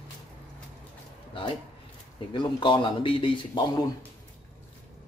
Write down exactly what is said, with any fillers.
Đấy, thì cái lông con là nó đi đi xịt bong luôn.